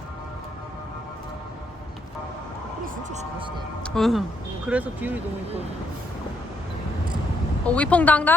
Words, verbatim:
응. 그래서 비율이 너무 이뻐. 어, 위퐁당당?